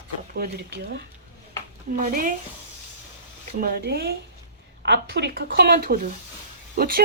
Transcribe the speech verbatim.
자, 보여드릴게요. 한 마리, 두 마리, 아프리카 커먼 토드.